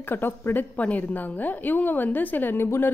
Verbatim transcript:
Cut off predict பண்ணியிருந்தாங்க. இவங்க வந்து சில நிபுணர்